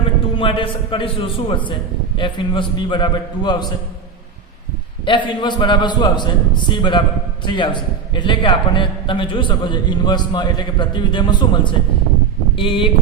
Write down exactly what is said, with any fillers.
Two માટે કરીશું શું વધશે? એફ ઇન્વર્સ બી બરાબર ટુ આવશે. એફ ઇન્વર્સ બરાબર શું આવશે? સી બરાબર થ્રી આવશે. એટલે કે આપણને તમે જોઈ શકો છો ઇન્વર્સમાં એટલે કે પ્રતિવિધેયમાં શું મળશે? એ એક